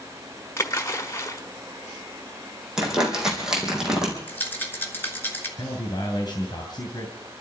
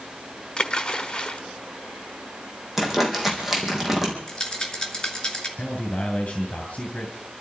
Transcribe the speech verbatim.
Penalty violation, top secret.